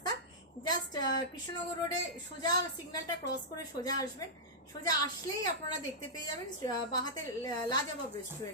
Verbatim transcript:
রাস্তা, জাস্ট কৃষ্ণনগর রোডে সোজা সিগন্যালটা ক্রস করে সোজা আসবেন, সোজা আসলেই আপনারা দেখতে পেয়ে যাবেন বাঁ হাতের লাজবাব রেস্টুরেন্ট।